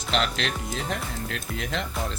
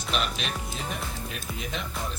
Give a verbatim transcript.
start date ये है, and date ये है और